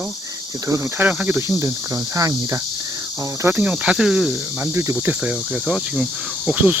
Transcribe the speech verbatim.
동영상 촬영하기도 힘든 그런 상황입니다. 어, 저 같은 경우 밭을 만들지 못했어요. 그래서 지금 옥수수